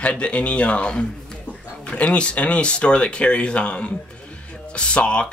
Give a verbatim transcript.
Head to any um any any store that carries um sock